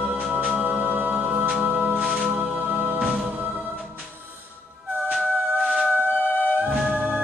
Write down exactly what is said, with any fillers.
(no speech)